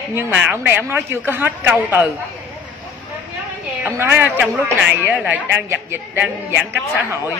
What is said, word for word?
Nhưng mà ông đây ông nói chưa có hết câu từ. Ông nói trong lúc này là đang dập dịch, đang giãn cách xã hội,